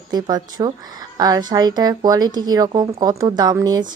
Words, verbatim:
দেখতে পাচ্ছ। আর শাড়িটার কোয়ালিটি কীরকম, কত দাম নিয়েছে